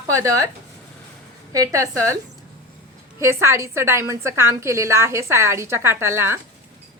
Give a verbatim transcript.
पदर, हे टसल, हे साडीचं डायमंडचं काम केलेलं आहे साडीच्या काठाला.